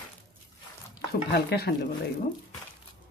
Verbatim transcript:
খুব ভালকৈ সানি ল'ব লাগিব।